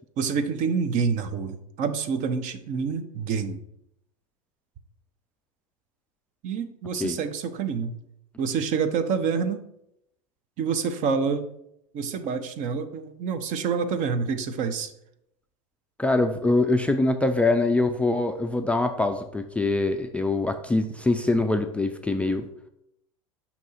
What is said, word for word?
Você vê que não tem ninguém na rua. Absolutamente ninguém. E você Ok. segue o seu caminho. Você chega até a taverna e você fala, você bate nela. Não, você chegou na taverna, o que que você faz? Cara, eu, eu chego na taverna e eu vou, eu vou dar uma pausa, porque eu aqui, sem ser no roleplay, fiquei meio